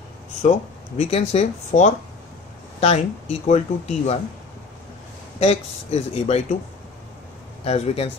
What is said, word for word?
So we can say for time equal to t one, x is a by two, as we can